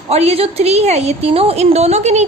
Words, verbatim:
और ये जो थ्री है ये तीनों इन दोनों के नीचे